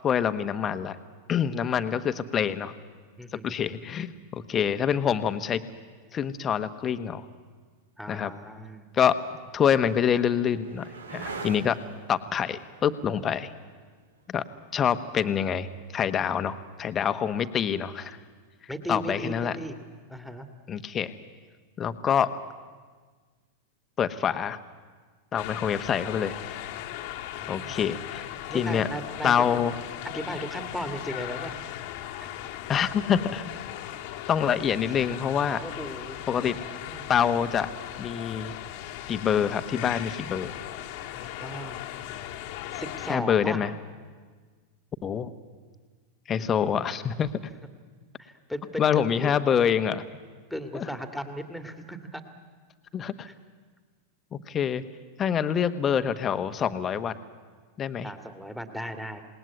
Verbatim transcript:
ถ้วยเรามีน้ำมันละ น้ำมันก็คือสเปรย์เนาะสเปรย์โอเคถ้าเป็นผมผมใช้ครึ่งช้อนแล้วกลิ้งเอานะครับก็ถ้วยมันก็จะได้ลื่นๆหน่อยทีนี้ก็ตอกไข่ปุ๊บลงไปก็ชอบเป็นยังไงไข่ดาวเนาะไข่ดาวคงไม่ตีเนาะตอกไปแค่นั้นแหละโอเคแล้วก็เปิดฝาเตาไมโครเวฟใส่เข้าไปเลยโอเคทีเนี้ยเตาอธิบายทุกขั้นตอนจริงๆเลยนะ ต้องละเอียดนิดนึงเพราะว่าปกติเตาจะมีกี่เบอร์ครับที่บ้านมีกี่เบอร์แค่เบอร์ได้ไหมโอ้ไฮโซอ่ะบ้านผมมีห้าเบอร์เองอ่ะกึ่งอุตสาหกรรมนิดนึงโอเคถ้างั้นเลือกเบอร์แถวๆสองร้อยวัตต์ได้ไหมสองร้อยวัตต์ได้ได้